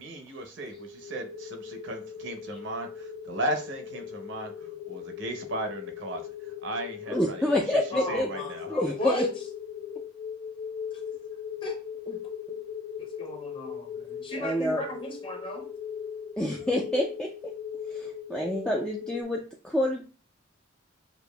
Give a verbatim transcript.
me and you are safe. But she said some shit came to her mind. The last thing that came to her mind was a gay spider in the closet. I ain't had nothing. She's oh, saying right now. What? What's going on, man? She might be right on this one, though. Like something to do with the quarter